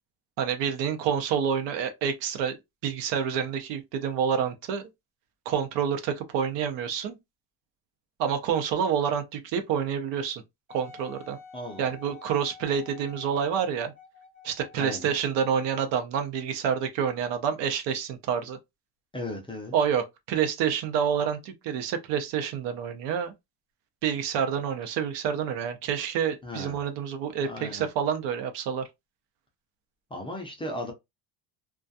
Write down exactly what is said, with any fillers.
Hani bildiğin konsol oyunu e- ekstra bilgisayar üzerindeki yüklediğin Valorant'ı controller takıp oynayamıyorsun. Ama konsola Valorant yükleyip oynayabiliyorsun controller'dan. Allah Yani bu Allah. crossplay dediğimiz olay var ya. İşte Aynen. PlayStation'dan oynayan adamla bilgisayardaki oynayan adam eşleşsin tarzı. Evet, evet. O yok. PlayStation'da Valorant yüklediyse PlayStation'dan oynuyor. Bilgisayardan oynuyorsa bilgisayardan oynuyor. Yani keşke bizim Ha, oynadığımız bu Apex'e aynen. falan da öyle yapsalar. Ama işte